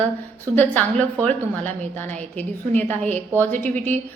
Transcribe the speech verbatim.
सुद्धा चांगलं फळ तुम्हाला मिळताना इथे दिसून येत आहे. एक पॉझिटिव्हिटी